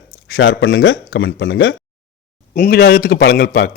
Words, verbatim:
Share பண்ணுங்கள், comment பண்ணுங்கள். உங்கள் ஜாதகத்துக்கு பலன்கள் பார்க்க